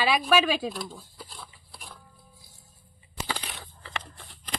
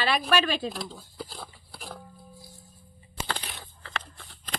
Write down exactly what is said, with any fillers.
আর একবার বেটে নেবো।